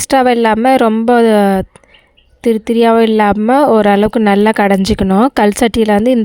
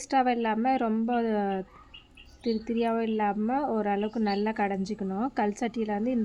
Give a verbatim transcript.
எக்ஸ்ட்ராவாக இல்லாமல் ரொம்ப திரி திரியாகவும் இல்லாமல் ஓரளவுக்கு நல்லா கடைஞ்சிக்கணும். கல் சட்டியில் வந்து